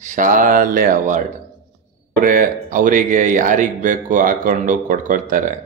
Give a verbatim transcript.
ಶಾಲೆ ಅವಾರ್ಡ್ ಅವರೇ ಅವರಿಗೆ ಯಾರಿಗೆ ಬೇಕು ಹಾಕೊಂಡು ಕೊಡ್ಕೊಳ್ತಾರೆ.